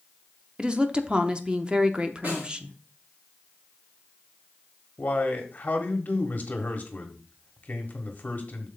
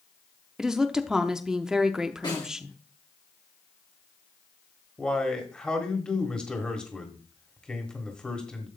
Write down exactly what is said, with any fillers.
It is looked upon as being very great promotion. Why, how do you do, Mister Hurstwood? Came from the first in